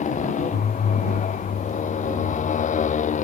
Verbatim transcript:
(no speech)